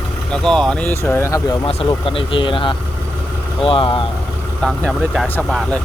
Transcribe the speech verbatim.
แล้วก็อันนี้เฉยนะครับเดี๋ยวมาสรุปกันอีกทีนะฮะเพราะว่าตังค์ยังไม่ได้จ่ายสักบาทเลย